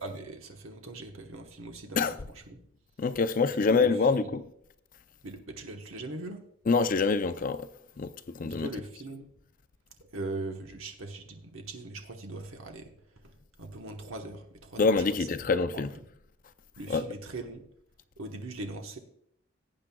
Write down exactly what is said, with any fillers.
Ah mais ça fait longtemps que j'avais pas vu un film aussi dingue, franchement. Ok, parce que moi je suis jamais allé le voir du coup. Mais bah, tu l'as tu l'as jamais vu là? Non, je l'ai jamais vu encore. Mon truc qu'on doit mettre. Le film, euh, je, je sais pas si je dis une bêtise, mais je crois qu'il doit faire aller un peu moins de trois heures. Mais trois non, heures, on m'a dit qu'il était très long le film. Le ouais. film est très long. Au début, je l'ai lancé.